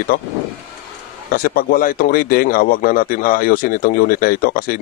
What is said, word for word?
ito. Kasi pag wala itong reading, ah, wag na natin aayusin itong unit na ito kasi